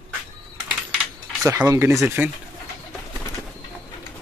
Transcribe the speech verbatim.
بص الحمام جه نزل فين.